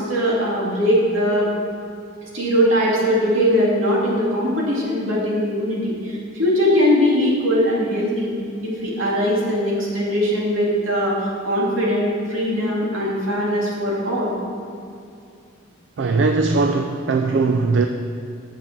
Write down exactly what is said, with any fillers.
uh, break the stereotypes together, not in the competition but in the unity. Future can be equal and healthy if we arise the next generation with uh, confidence, freedom, and fairness for all. And I just want to conclude with